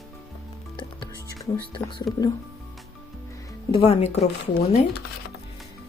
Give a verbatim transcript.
Так, трошечки ось так зроблю. Два мікрофони.